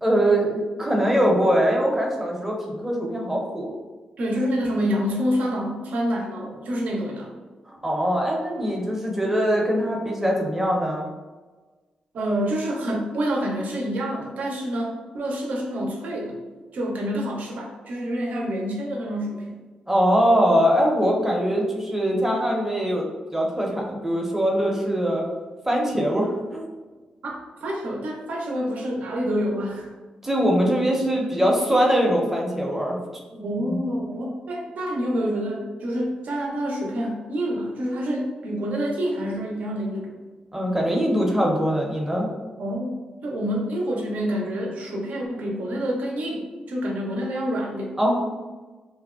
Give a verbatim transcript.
呃，可能有过哎，因为我感觉小的时候品客薯片好火。对，就是那个什么洋葱酸奶酸奶酪，就是那个味道。哦，哎，那你就是觉得跟它比起来怎么样呢？呃，就是很味道感觉是一样的，但是呢，乐事的是那种脆的，就感觉更好吃吧，就是有点像原切的那种薯片。哦，哎，我感觉就是加拿大这边也有比较特产的，比如说乐事的番茄味儿，啊，番茄味，但番茄味不是哪里都有吗？这我们这边是比较酸的那种番茄味儿。哦，哦，哎，那你有没有觉得，就是加拿大的薯片硬啊？就是它是比国内的硬，还是说一样的硬度？嗯，感觉硬度差不多的，你呢？哦，就我们英国这边感觉薯片比国内的更硬，就感觉国内的要软一点。哦，